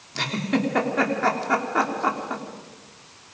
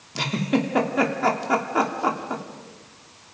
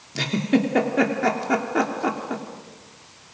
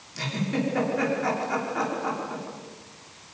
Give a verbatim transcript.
(no speech)